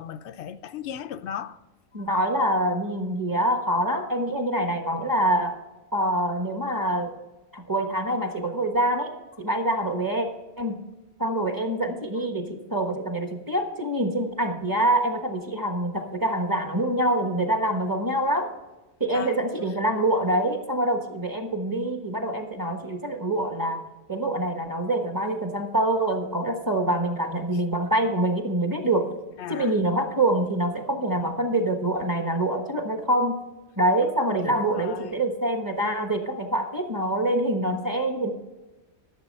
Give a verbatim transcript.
mình có thể đánh giá được nó? Nói là nhìn thì khó lắm. Em nghĩ là như này này, có nghĩa là uh, nếu mà cuối tháng này mà chị có thời gian ấy, chị bay ra Hà Nội với em, em xong rồi em dẫn chị đi để chị sờ và chị cảm nhận được trực tiếp. Chứ nhìn trên ảnh thì à, em nói thật với chị, hàng thật với cả hàng giả nó như nhau, rồi người ta làm nó giống nhau lắm. Thì em sẽ dẫn chị đến cái làng lụa đấy, xong bắt đầu chị với em cùng đi, thì bắt đầu em sẽ nói chị về chất lượng lụa, là cái lụa này là nó dệt là bao nhiêu phần trăm tơ, có đã sờ và mình cảm nhận thì mình bằng tay của mình thì mình mới biết được. Chứ mình nhìn nó mắt thường thì nó sẽ không thể nào mà phân biệt được lụa này là lụa chất lượng hay không. Đấy, xong rồi đến làng lụa đấy chị sẽ được xem người ta dệt các cái họa tiết nó lên hình, nó sẽ